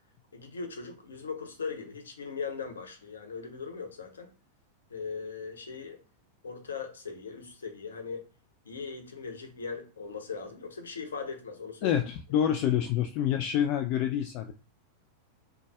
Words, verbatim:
E, gidiyor çocuk yüzme kursları gibi. Hiç bilmeyenden başlıyor. Yani öyle bir durum yok zaten. E, şeyi orta seviye, üst seviye, hani iyi eğitim verecek bir yer olması lazım. Yoksa bir şey ifade etmez. Onu söyleyeyim. Evet, doğru söylüyorsun dostum. Yaşına göre değil sadece.